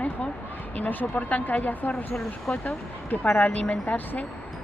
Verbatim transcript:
y no soportan que haya zorros en los cotos que para alimentarse